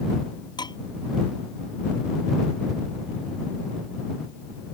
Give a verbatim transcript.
(no speech)